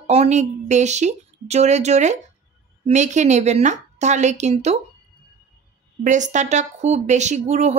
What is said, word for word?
অনেক বেশি জোরে জোরে মেখে নেবেন না, তাহলে কিন্তু ব্রেস্তাটা খুব বেশি গুঁড়ো